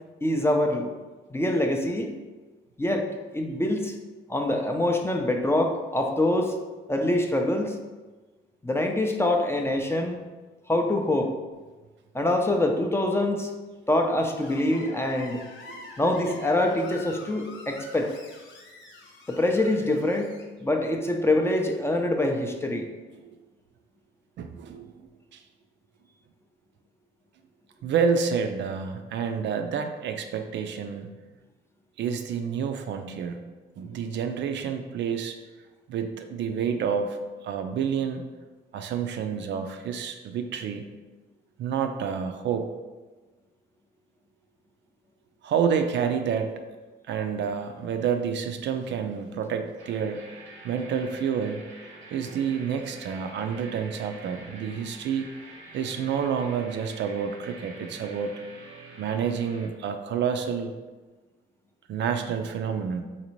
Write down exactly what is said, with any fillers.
is our real legacy, yet it builds on the emotional bedrock of those early struggles. The nineties taught a nation how to hope, and also the two thousands taught us to believe, and now this era teaches us to expect. The pressure is different, but it's a privilege earned by history. Well said, uh, and uh, that expectation is the new frontier. The generation plays with the weight of a billion assumptions of his victory, not uh, hope. How they carry that, and uh, whether the system can protect their mental fuel is the next uh, unwritten chapter. The history is no longer just about cricket, it's about managing a colossal national phenomenon.